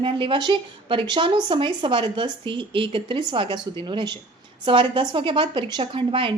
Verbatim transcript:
દરમિયાન લેવાશે। પરીક્ષાનો સમય સવારે દસ થી એકત્રીસ વાગ્યા સુધીનો રહેશે। સવારે દસ વાગ્યા બાદ પરીક્ષા ખંડમાં